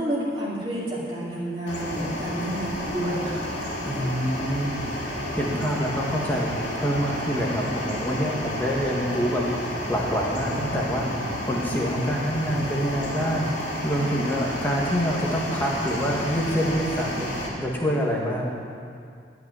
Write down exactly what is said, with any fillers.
ลดความเครียดจากการทำงานการทำงานด้วยเห็นภาพแล้วก็เข้าใจเพิ่มมากขึ้นเลยครับวันนี้ผมได้เรียนรู้แบบหลากหลายมากตั้งแต่ว่าผลเสียของการทำงานเป็นยังไงบ้างรวมถึงการที่เราจะต้องพักหรือว่ายืดเส้นยืดสายจะช่วยอะไรบ้าง